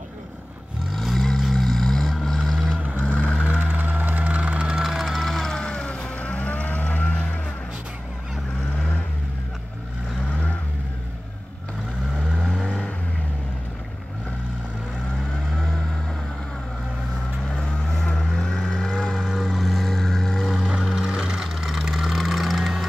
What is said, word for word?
(no speech)